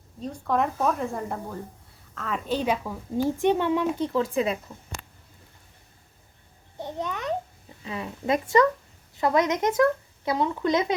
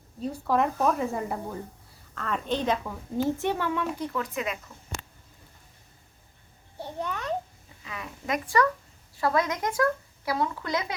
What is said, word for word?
Use করার পর রেজাল্টটা বলবো। আর এই দেখো নিচে মাম্মাম কি করছে দেখো, হ্যাঁ দেখছো, সবাই দেখেছো কেমন খুলে ফেলে